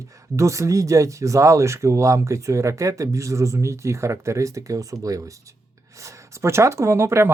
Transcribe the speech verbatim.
дослідять залишки, уламки цієї ракети, більш зрозуміють її характеристики і особливості. Спочатку воно прямо